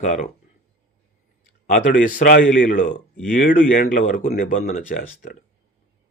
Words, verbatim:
కారం. అతడు ఇశ్రాయేలీయులలో ఏడు ఏండ్ల వరకు నిబంధన చేస్తాడు.